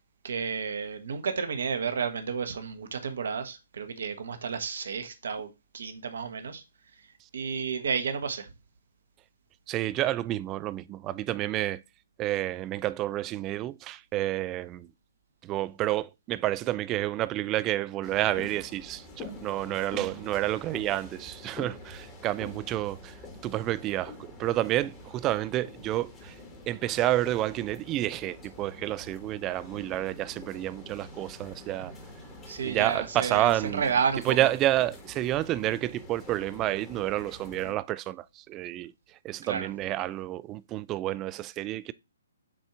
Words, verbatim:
que nunca terminé de ver realmente porque son muchas temporadas. Creo que llegué como hasta la sexta o quinta más o menos. Y de ahí ya no pasé. Sí, yo lo mismo, lo mismo. A mí también me, eh, me encantó Resident Evil. eh, tipo, pero me parece también que es una película que volvés a ver y decís, "Cha, no, no era lo, no era lo que veía antes". Cambia mucho tu perspectiva. Pero también, justamente, yo empecé a ver The Walking Dead y dejé, tipo, dejé la serie porque ya era muy larga, ya se perdían muchas las cosas, ya Sí, ya ya se, se pasaban, enredaban un tipo, ya, poco. ya se dio a entender que tipo el problema ahí no eran los zombies, eran las personas. eh, y eso Claro. también es algo, un punto bueno de esa serie que